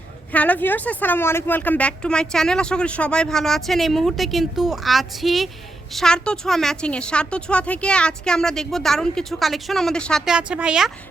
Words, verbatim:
Hello viewers, আসসালামু আলাইকুম, welcome back to my channel. আশা করি সবাই ভালো আছেন। এই মুহূর্তে কিন্তু আছি সার্থ ছোঁয়া ম্যাচিংয়ে। সার্থ ছোঁয়া থেকে আজকে আমরা দেখব দারুণ কিছু কালেকশন। আমাদের সাথে আছে ভাইয়া